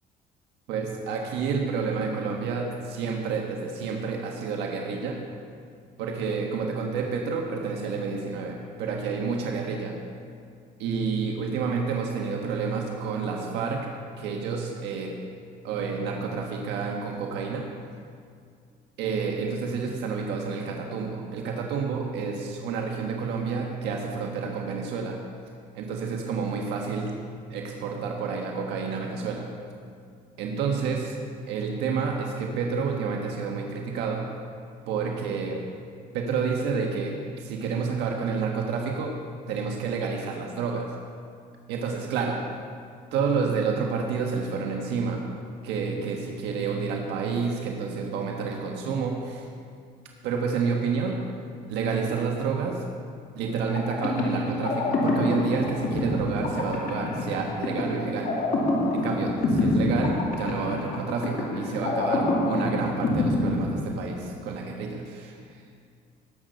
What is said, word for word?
Pues aquí el problema de Colombia siempre, desde siempre, ha sido la guerrilla, porque como te conté, Petro pertenecía al eme diecinueve, pero aquí hay mucha guerrilla. Y últimamente hemos tenido problemas con las FARC, que ellos eh, o, eh, narcotrafican con cocaína. Eh, entonces ellos están ubicados en el Catatumbo. El Catatumbo es una región de Colombia que hace frontera con Venezuela. Entonces es como muy fácil exportar por ahí la cocaína a Venezuela. Entonces, el tema es que Petro últimamente ha sido muy criticado porque Petro dice de que si queremos acabar con el narcotráfico, tenemos que legalizar las drogas. Y entonces, claro, todos los del otro partido se les fueron encima, que, que si quiere hundir al país, que entonces va a aumentar el consumo. Pero pues en mi opinión, legalizar las drogas literalmente acaba con el narcotráfico, porque hoy en día el que se quiere drogar se va a drogar, sea legal o ilegal. En cambio, si es legal, ya no va a haber narcotráfico y se va a acabar una gran parte de los problemas de este país con la guerrilla.